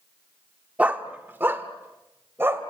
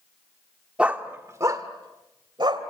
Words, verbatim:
(no speech)